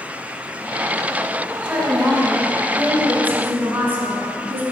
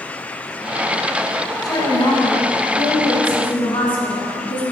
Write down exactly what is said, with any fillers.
Turn around,